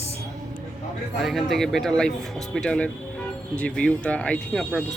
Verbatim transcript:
আর এখান থেকে better life হসপিটালের যে ভিউটা আই থিঙ্ক আপনারা